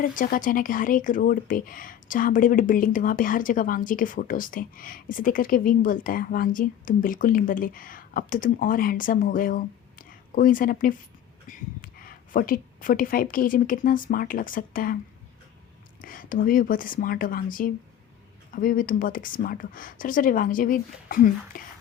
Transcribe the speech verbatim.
हर जगह चाइना के हर एक रोड पे जहाँ बड़े बड़े बिल्डिंग थे वहाँ पे हर जगह वांग जी के फ़ोटोज़ थे। इसे देख करके विंग बोलता है, वांग जी तुम बिल्कुल नहीं बदले, अब तो तुम और हैंडसम हो गए हो। कोई इंसान अपने फोर्टी फोर्टी फाइव की एज में कितना स्मार्ट लग सकता है। तुम अभी भी बहुत स्मार्ट हो वांग जी, अभी भी तुम बहुत स्मार्ट हो। सॉरी सॉरी वांग जी भी